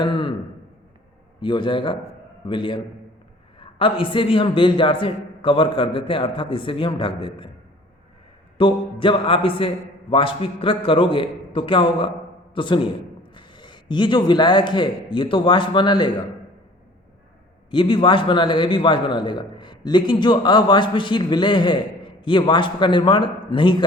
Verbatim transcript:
ये हो जाएगा विलियन। अब इसे भी हम बेल जार से कवर कर देते हैं, अर्थात इसे भी हम ढक देते हैं। तो जब आप इसे वाष्पीकृत करोगे तो क्या होगा, तो सुनिए, ये जो विलायक है ये तो वाष्प बना लेगा, ये भी वाष्प बना लेगा, ये भी वाष्प बना लेगा, लेकिन जो अवाष्पशील विलय है ये वाष्प का निर्माण नहीं कर